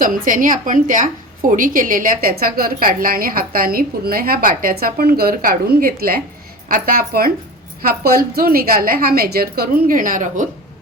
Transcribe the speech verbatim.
चमच्याने आपण त्या फोडी केलेल्या त्याचा गर काढला आणि हाताने पूर्ण ह्या बाट्याचा पण गर काढून घेतलाय। आता आपण हा पल्प जो निघालाय हा मेजर करून घेणार आहोत।